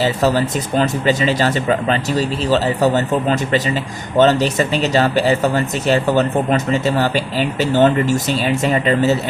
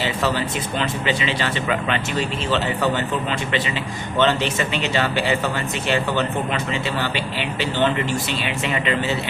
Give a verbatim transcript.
Alpha one six bonds भी present है जहाँ से ब्रांचिंग हुई भी थी, और अल्फ़ा वन फोर बॉन्ड्स भी प्रेजेंट है। और हम देख सकते हैं कि जहाँ पे अल्फ़ा वन सिक्स या अल्फ़ा वन फोर बॉन्ड्स बने थे वहाँ पे एंड पे नॉन रिड्यूसिंग एंड्स हैं या टर्मिनल